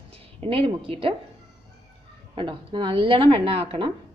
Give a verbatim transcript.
എണ്ണയിൽ മുക്കിയിട്ട് കണ്ടോ നല്ലോണം എണ്ണ ആക്കണം